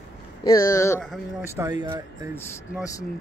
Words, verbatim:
Yeah. Having a nice day. Uh, it's nice and